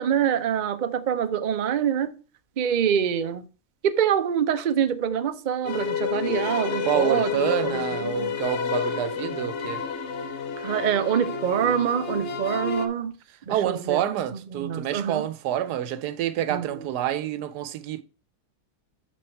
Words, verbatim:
né, plataformas online, né, que, que tem algum testezinho de programação pra gente avaliar. Qual, Orkana, ou que é algum bagulho da vida, ou o quê? É, Uniforma, Uniforma... Ah, o Uniforma? Tu, tu mexe com a Uniforma? Eu já tentei pegar trampo lá e não consegui.